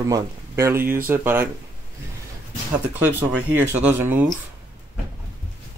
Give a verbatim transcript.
per month. Barely use it, but I have the clips over here so it doesn't move.